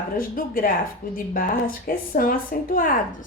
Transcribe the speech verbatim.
palavras do gráfico de barras que são acentuados.